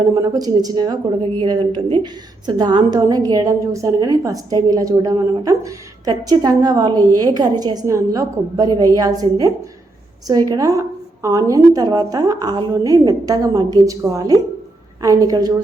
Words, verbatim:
మనకు చిన్న చిన్నగా కొడుక గీరేది ఉంటుంది. సో దాంతోనే గీయడం చూసాను, కానీ ఫస్ట్ టైం ఇలా చూడడం అనమాట. ఖచ్చితంగా వాళ్ళు ఏ కర్రీ చేసినా అందులో కొబ్బరి వేయాల్సిందే. సో ఇక్కడ ఆనియన్ తర్వాత ఆలూని మెత్తగా మగ్గించుకోవాలి. అండ్ ఇక్కడ చూ